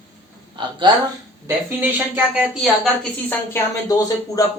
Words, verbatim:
अगर डेफिनेशन क्या कहती है, अगर किसी संख्या में दो से पूरा